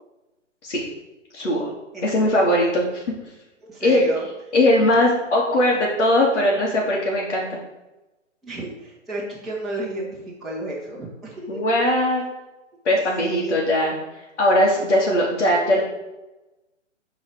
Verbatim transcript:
Sí, subo. ¿En Ese es mi favorito. Es, serio? es el más awkward de todos, pero no sé por qué me encanta. ¿Sabes que yo no los identifico a los exos? What? Pero están Sí, viejitos ya. Ahora es- ya solo, ya, ya